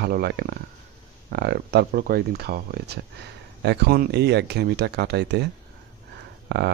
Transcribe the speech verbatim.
ভালো লাগে না, আর তারপর কয়েকদিন খাওয়া হয়েছে। এখন এই একঘেয়েমিটা কাটাইতে